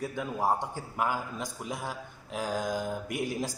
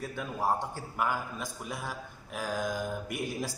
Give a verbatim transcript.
جدا، واعتقد مع الناس كلها بيقلق ناس